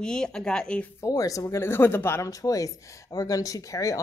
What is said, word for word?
We got a four, so we're going to go with the bottom choice. And we're going to carry on.